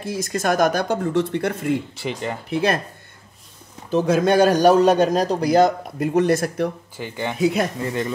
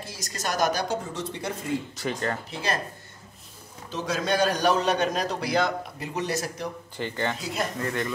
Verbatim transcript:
कि इसके साथ आता है आपका ब्लूटूथ स्पीकर फ्री। ठीक है ठीक है, तो घर में अगर हल्ला उल्ला करना है तो भैया बिल्कुल ले सकते हो। ठीक है ठीक है, ये देख लो।